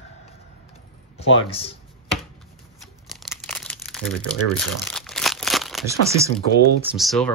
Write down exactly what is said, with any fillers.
Plugs. Here we go, here we go. I just want to see some gold, some silver.